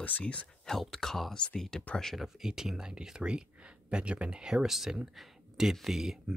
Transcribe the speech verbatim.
policies helped cause the Depression of eighteen ninety-three. Benjamin Harrison did the